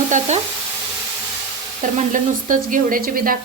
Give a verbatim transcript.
आता तर म्हटलं नुसतंच घेवड्याचे बी दाखव